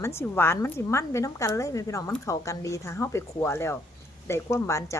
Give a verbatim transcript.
มันสิหวานมันสิมันไปน้ำกันเลยพี่น้องมันเข้ากันดีถ้าเฮาไปขัวแล้วได้ความหวานจาก